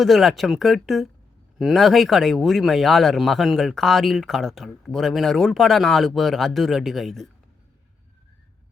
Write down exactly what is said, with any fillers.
இருபது லட்சம் கேட்டு நகைக்கடை உரிமையாளர் மகன்கள் காரில் கடத்தல். உறவினர் உள்பட நாலு பேர் அதிரடி கைது.